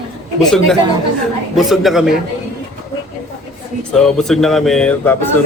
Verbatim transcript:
Busog na. Busog na kami. So, busog na kami. Tapos